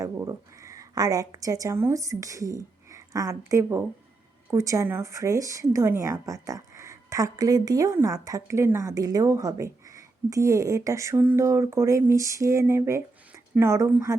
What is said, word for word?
গুঁড়ো আর এক চা চামচ ঘি, আর দেব কুচানো ফ্রেশ ধনিয়া পাতা, থাকলে দিও, না থাকলে না দিলেও হবে। দিয়ে এটা সুন্দর করে মিশিয়ে নেবে। নরম হাতে